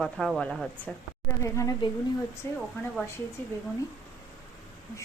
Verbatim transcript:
কথাও বলা হচ্ছে। দেখো এখানে বেগুনি হচ্ছে, ওখানে বসিয়েছি বেগুনি।